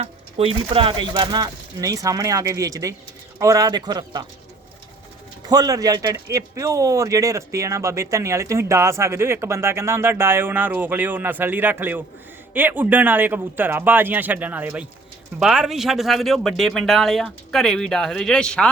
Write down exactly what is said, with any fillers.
ਕੋਈ ਵੀ ਭਰਾ ਕਈ ਵਾਰ ਨਾ ਨਹੀਂ ਸਾਹਮਣੇ ਆ ਕੇ ਵੇਚਦੇ। ਔਰ ਆਹ ਦੇਖੋ ਰੱਤਾ ਫੁੱਲ ਰਿਜ਼ਲਟਡ, ਇਹ ਪਿਓਰ ਜਿਹੜੇ ਰੱਤੇ ਆ ਨਾ ਬਾਬੇ ਧੰਨੇ ਵਾਲੇ, ਤੁਸੀਂ ਡਾ ਸਕਦੇ ਹੋ। ਇੱਕ ਬੰਦਾ ਕਹਿੰਦਾ ਹੁੰਦਾ ਡਾਇਓ ਨਾ, ਰੋਕ ਲਿਓ, ਨਸਲ ਹੀ ਰੱਖ ਲਿਓ। ਇਹ ਉੱਡਣ ਵਾਲੇ ਕਬੂਤਰ ਆ, ਬਾਜ਼ੀਆਂ ਛੱਡਣ ਵਾਲੇ ਬਾਈ। ਬਾਹਰ ਵੀ ਛੱਡ ਸਕਦੇ ਹੋ, ਵੱਡੇ ਪਿੰਡਾਂ ਵਾਲੇ ਆ, ਘਰੇ ਵੀ ਡਾ ਸਕਦੇ ਜਿਹੜੇ ਸ਼ਾਹ